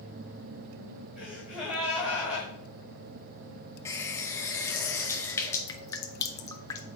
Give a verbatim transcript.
(no speech)